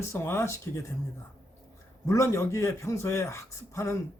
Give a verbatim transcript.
활성화시키게 됩니다. 물론 여기에 평소에 학습하는